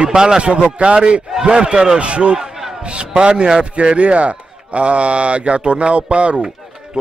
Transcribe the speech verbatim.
Η μπάλα στο δοκάρι, δεύτερο σουτ, σπάνια ευκαιρία α, για τον Νάο Πάρου.